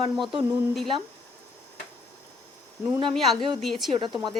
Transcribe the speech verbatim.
পরিমাণ মতো নুন দিলাম। নুন আমি আগেও দিয়েছি, ওটা তোমাদের